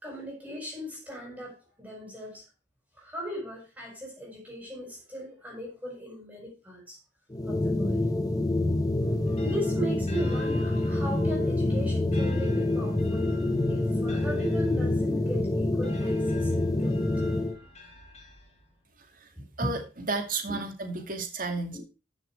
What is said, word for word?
Communication stand up themselves. However, access education is still unequal in many parts of the world. This makes me wonder how can education truly be powerful if everyone doesn't get equal access to it? Oh, that's one of the biggest challenges.